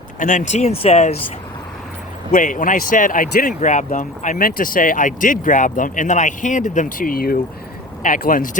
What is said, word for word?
And then Tian says, wait, when I said I didn't grab them, I meant to say I did grab them, and then I handed them to you at Glenn's dinner.